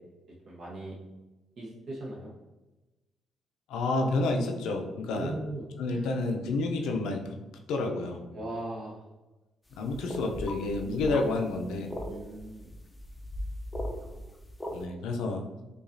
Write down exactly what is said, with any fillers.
이제 좀 많이 있으셨나요? 아 변화 있었죠. 그러니까 오. 저는 일단은 근육이 좀 많이 붙 붙더라고요. 와. 안 붙을 수가 없죠. 이게 무게 달고 하는 건데. 음. 네 그래서